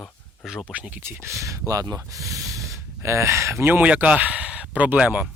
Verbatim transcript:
Жопошники ці. Ладно. Е, в ньому яка проблема?